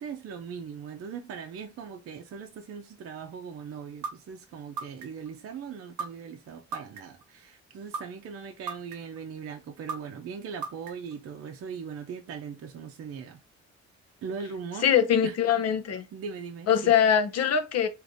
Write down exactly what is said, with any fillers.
es lo mínimo. Entonces para mí es como que solo está haciendo su trabajo como novio. Entonces como que idealizarlo no lo tengo idealizado para nada. Entonces también que no me cae muy bien el Benny Blanco. Pero bueno, bien que la apoye y todo eso. Y bueno, tiene talento, eso no se niega. Lo del rumor. Sí, definitivamente. Dime, dime. O sí. sea, yo lo que